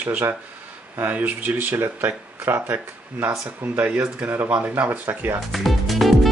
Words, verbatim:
Myślę, że już widzieliście, ile tutaj kratek na sekundę jest generowanych nawet w takiej akcji.